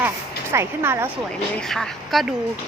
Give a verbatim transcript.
ใส่ขึ้นมาแล้วสวยเลยค่ะก็ดู